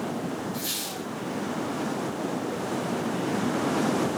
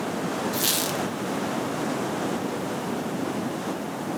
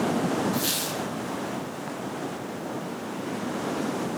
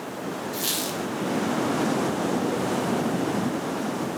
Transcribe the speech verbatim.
(no speech)